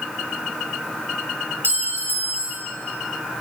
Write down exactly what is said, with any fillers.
(no speech)